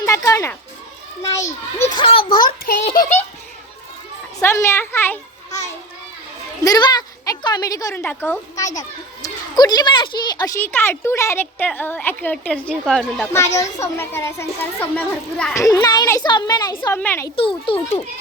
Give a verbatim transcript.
दाखव ना. नाही मी खा भरते. सम्या हाय. हाय. दुर्वा एक कॉमेडी करून दाखव. काय दाखव? कुठली पण अशी अशी कार्टून डायरेक्टर ॲक्टरची करून दाखव. माझ्यावर सौम्या करायचं कारण सौम्या भरपूर. नाही नाही सौम्या नाही सौम्या नाही तू तू तू